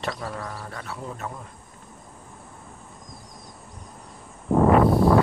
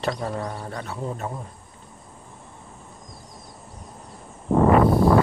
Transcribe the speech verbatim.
Chắc là đã đóng đóng rồi.